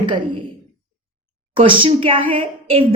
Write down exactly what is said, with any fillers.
करिए। क्वेश्चन क्या है? एक